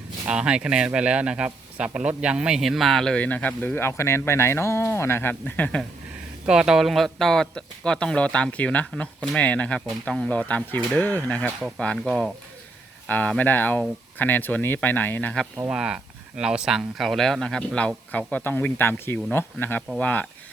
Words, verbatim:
ให้คะแนนไปแล้วนะครับสับปะรดยังไม่เห็นมาเลยนะครับหรือเอาคะแนนไปไหนเนาะนะครับ ก็ต้องต่อก็ต้องรอตามคิวนะเนาะคุณแม่นะครับผมต้องรอตามคิวเด้อนะครับเพราะฟานก็ไม่ได้เอาคะแนนส่วนนี้ไปไหนนะครับเพราะว่าเราสั่งเขาแล้วนะครับเราเขาก็ต้องวิ่งตามคิวเนาะนะครับเพราะว่า